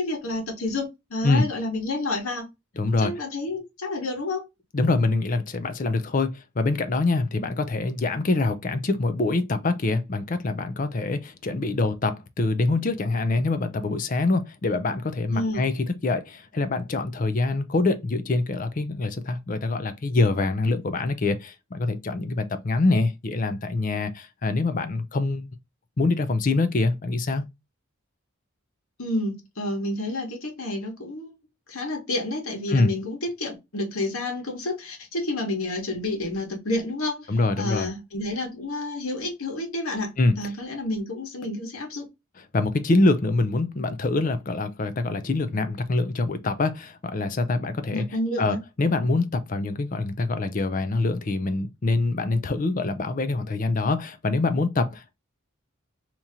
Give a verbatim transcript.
cái việc là tập thể dục, đấy, Ừm. gọi là, mình len lỏi vào, Đúng rồi. chắc là thấy chắc là được, đúng không? Đúng rồi, mình nghĩ là sẽ bạn sẽ làm được thôi. Và bên cạnh đó nha, thì bạn có thể giảm cái rào cản trước mỗi buổi tập á kìa, bằng cách là bạn có thể chuẩn bị đồ tập từ đêm hôm trước chẳng hạn nè, nếu mà bạn tập vào buổi sáng, đúng hông? Để mà bạn có thể mặc Ừm. ngay khi thức dậy, hay là bạn chọn thời gian cố định dựa trên, kiểu là, cái, gọi là, sao ta, người ta gọi là cái giờ vàng năng lượng của bạn á kìa. Bạn có thể chọn những cái bài tập ngắn nè, dễ làm tại nhà, à, nếu mà bạn không muốn đi ra phòng gym nữa kìa, bạn nghĩ sao? Ừm, ờ, mình thấy là cái cách này nó cũng khá là tiện đấy, tại vì là Ừm. mình cũng tiết kiệm được thời gian, công sức trước khi mà mình, ờ, chuẩn bị để mà tập luyện, đúng không? Đúng rồi, đúng rồi. Ờ, mình thấy là cũng, ơ, hữu ích, hữu ích đấy bạn ạ. Ừm. Ờ, có lẽ là mình cũng s mình cũng sẽ áp dụng. Và một cái chiến lược nữa mình muốn bạn thử là, gọi là, người ta gọi là chiến lược nạp năng lượng cho buổi tập á. Gọi là, sao ta, bạn có thể Nạp năng lượng ờ, hả? nếu bạn muốn tập vào những cái, gọi là, người ta gọi là giờ vàng năng lượng thì mình nên bạn nên thử, gọi là, bảo vệ cái khoảng thời gian đó. Và nếu bạn muốn tập